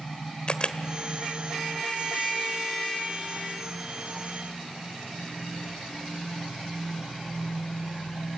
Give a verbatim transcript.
(no speech)